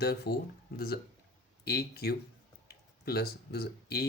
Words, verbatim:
Therefore, this is a cube plus this is a